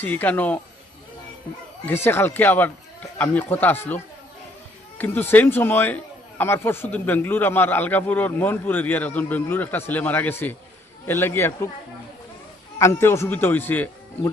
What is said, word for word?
এখানে গেছে কালকে আবার আমি কথা আসলো, কিন্তু সেম সময় আমার পরশুদিন বেঙ্গলুর আমার আলগাপুরের মোহনপুর এরিয়ার একজন বেঙ্গলুর একটা ছেলে মারা গেছে, এর লাগি একটু আনতে অসুবিধা হয়েছে।